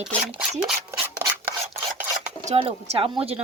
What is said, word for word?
কেটে নিচ্ছি। চলো চামচ